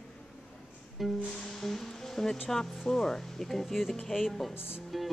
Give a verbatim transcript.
From the top floor, you can view the cables.